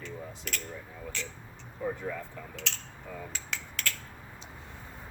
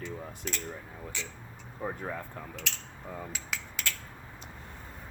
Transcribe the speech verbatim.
do uh, scissor right now with it, or a giraffe combo. Um,